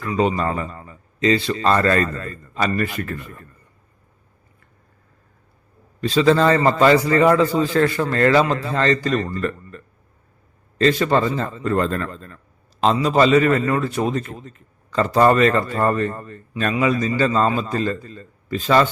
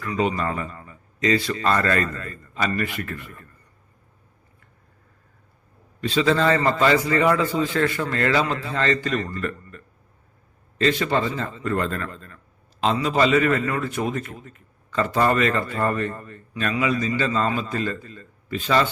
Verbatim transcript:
ണ്ടോന്നാണ് യേശു ആരായുന്നത്, അന്വേഷിക്കുന്നത്. വിശുദ്ധനായ മത്തായി ശ്ലീഹായുടെ സുവിശേഷം ഏഴാം അധ്യായത്തിലും ഉണ്ട് യേശു പറഞ്ഞ ഒരു വചനം. അന്ന് പലരും എന്നോട് ചോദിക്കും, കർത്താവേ കർത്താവേ, ഞങ്ങൾ നിന്റെ നാമത്തിൽ പിശാച്